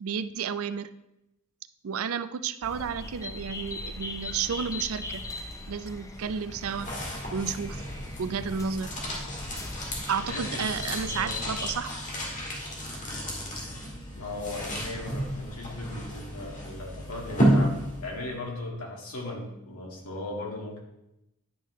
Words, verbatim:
بيدي أوامر، وأنا ما كنتش متعودة على كده. يعني الشغل مشاركة، لازم نتكلم سوا ونشوف وجهات النظر. أعتقد آه، أنا ساعات ببقى صح. ما هو يعني ما تحطيش بال- ال- الاعتقاد، يعني تعملي برضه تحسبا، ما اصل هو برضه ممكن